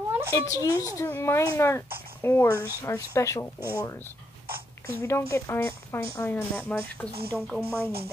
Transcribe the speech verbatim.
It's used to mine our ores, our special ores. Because we don't get iron, find iron that much because we don't go mining that